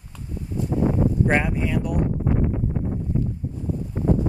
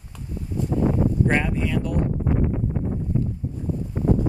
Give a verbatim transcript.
grab handle.